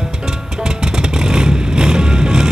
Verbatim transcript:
(no speech)